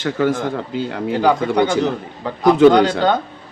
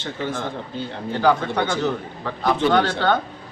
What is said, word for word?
আপনি আমি খুব জরুরি স্যার